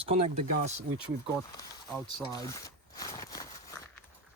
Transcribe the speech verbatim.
Disconnect the gas which we've got outside.